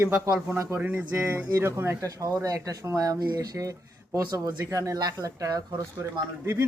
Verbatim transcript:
কিংবা কল্পনা করিনি যে এইরকম একটা শহরে একটা সময় আমি এসে পৌঁছাবো যেখানে লাখ লাখ টাকা খরচ করে মানুষ বিভিন্ন